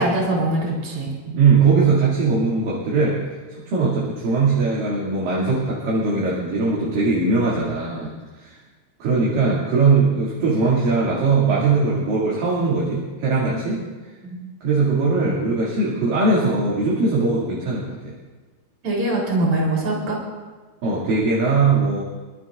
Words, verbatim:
앉아서 먹는 그렇지. 음, 거기서 같이 먹는 것들을 속초는 어차피 중앙시장에 가면 뭐 만석 닭강정이라든지 이런 것도 되게 유명하잖아. 그러니까 그런 그 속초 중앙시장을 가서 맛있는 걸 먹을 걸 사오는 거지. 회랑 같이. 그래서 그거를 우리가 실, 그 안에서 리조트에서 먹어도 괜찮을 것 같아. 대게 같은 거 말고 살까? 어, 대게나 뭐